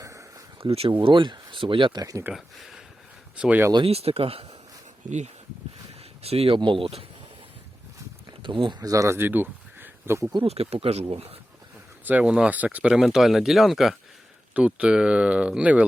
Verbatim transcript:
ключову роль своя техніка, своя логістика і свій обмолот. Тому зараз дійду до кукурудзки, покажу вам. Це у нас експериментальна ділянка, тут невелика.